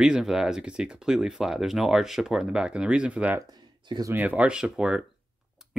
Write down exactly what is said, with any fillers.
reason for that, as you can see, completely flat. There's no arch support in the back. And the reason for that is because when you have arch support,